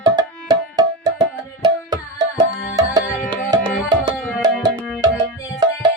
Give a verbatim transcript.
(no speech)